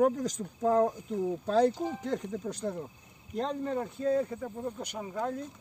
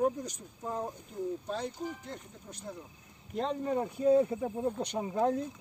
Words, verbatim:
Πόδες του, του Πάικου και έρχεται προς τα εδώ. Η άλλη μεραρχία έρχεται από εδώ από το Σανδάλι